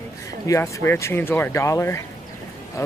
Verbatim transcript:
You got spare change or a dollar.